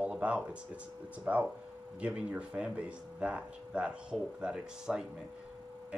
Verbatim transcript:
all about. It's it's it's about giving your fan base that that hope, that excitement.